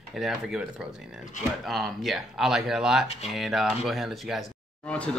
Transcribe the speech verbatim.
and then I forget what the protein is. But um, yeah, I like it a lot, and uh, I'm going to go ahead and let you guys go on to the